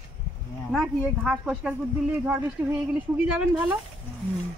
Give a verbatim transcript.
নাকি এই ঘাস পরিষ্কার করে দিলে ঝড় বৃষ্টি হয়ে গেলে শুকিয়ে যাবেন ভালো।